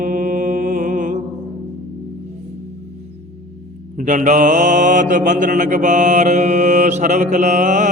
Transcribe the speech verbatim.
ਡੰਡਾਤ ਬੰਧਨ ਕਬਾਰ ਸਰਬ ਖਿਲਾ